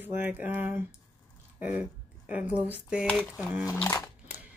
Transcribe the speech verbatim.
like um a, a glow stick. Um